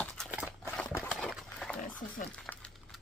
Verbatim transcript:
This is a